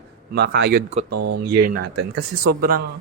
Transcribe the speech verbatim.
makayod ko tong year natin. Kasi sobrang